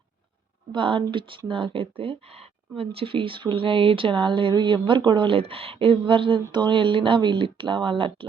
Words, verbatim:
బాగా అనిపించింది నాకైతే మంచి పీస్ఫుల్గా ఏ జనాలు లేరు ఎవ్వరు గొడవ లేదు ఎవరితో వెళ్ళినా వీళ్ళు ఇట్లా వాళ్ళు అట్లా